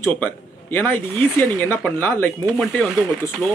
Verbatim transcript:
சோப்பர். ஏன்னா இது ஈஸியா நீங்க என்ன பண்ணலாம், லைக் மூவ்மெண்ட்டே வந்து உங்களுக்கு ஸ்லோ